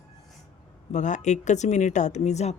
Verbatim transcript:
बघा एकच मिनिटात मी झाक